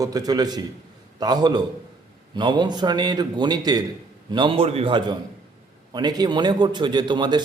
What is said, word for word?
করতে চলেছি তা হলো নবম শ্রেণীর গণিতের নম্বর বিভাজন। অনেকেই মনে করছো যে তোমাদের